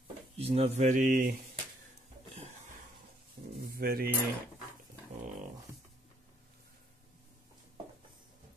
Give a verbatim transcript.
It's not very very uh,